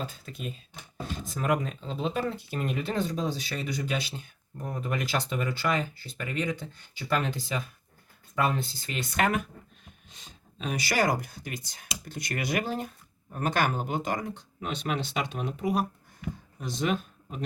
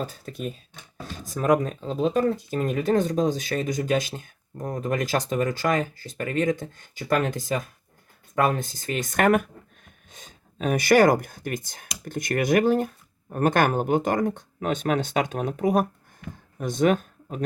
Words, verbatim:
От такий саморобний лабораторник, який мені людина зробила, за що я дуже вдячний, бо доволі часто виручає щось перевірити, чи впевнитися в правильності своєї схеми. Що я роблю? Дивіться, підключив я живлення, вмикаємо лабораторник. Ну, ось у мене стартова напруга з